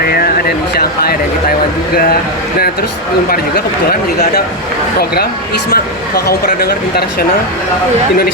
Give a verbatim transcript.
Ya, ada di Shanghai, ada di Taiwan juga. Nah, terus Unpar juga kebetulan juga ada program ISMA. Kalau kamu pernah dengar International Indonesia